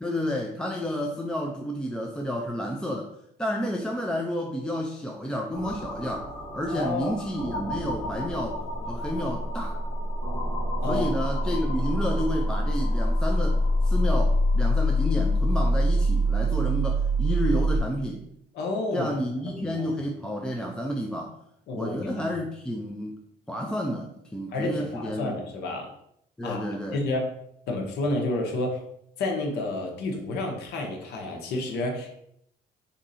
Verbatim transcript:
对对对，它那个寺庙主体的色调是蓝色的，但是那个相对来说比较小一点儿，规模小一点儿，而且名气也没有白庙和黑庙大，所以呢，这个旅行社就会把这两三个寺庙、两三个景点捆绑在一起，来做成个一日游的产品。这样哦，你一天就可以跑这两三个地方，我觉得还我明白。是挺划算的，挺节约还是挺时间的。划算的，是吧？对啊，对对，其实怎么说呢，就是说在那个地图上看一看呀，其实